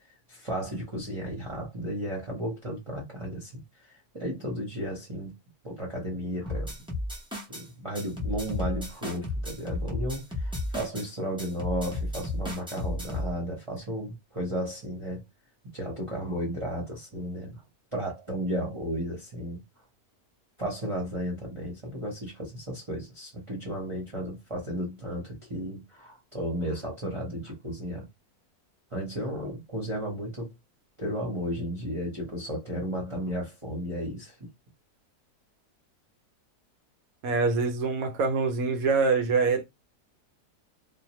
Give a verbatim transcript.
fácil de cozinhar e rápida, e aí acabou optando pela carne, assim. E aí todo dia, assim, vou pra academia, pego um alho, um alho fofo, tá ligado? E eu faço um estrogonofe, faço uma macarronada, faço coisa assim, né? De alto carboidrato, assim, né? Pratão de arroz, assim. Faço lasanha também, sabe? Eu gosto de fazer essas coisas. Só que ultimamente eu ando fazendo tanto que tô meio saturado de cozinhar. Antes eu cozinhava muito pelo amor, hoje em dia, tipo, eu só quero matar minha fome e é isso, filho. É, às vezes um macarrãozinho já, já é